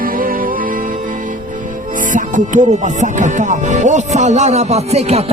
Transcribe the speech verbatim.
Sakutoro basakata, o salara baseka.